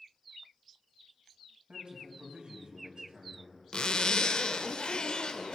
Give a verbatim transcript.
Plentiful provisions were later carried on.